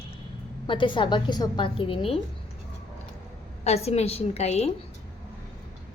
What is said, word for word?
ಮತ್ತು ಸಬ್ಬಕ್ಕಿ ಸೊಪ್ಪು ಹಾಕಿದ್ದೀನಿ, ಹಸಿಮೆಣ್ಸಿನ್ಕಾಯಿ,